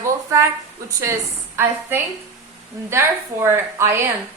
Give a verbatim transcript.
fact, which is I think, therefore I am.